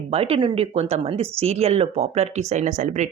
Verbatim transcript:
బయట నుండి కొంతమంది సీరియల్లో పాపులారిటీస్ అయిన సెలబ్రిటీ